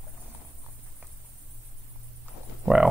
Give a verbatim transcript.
Wow.